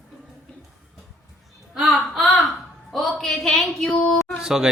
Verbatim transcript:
Ah, ah. Okay, thank you. So guys,